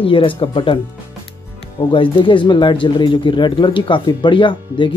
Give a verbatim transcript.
ये रहा इसका बटन। और गाइस देखिए इसमें लाइट जल रही है जो कि रेड कलर की, काफी बढ़िया। देखिए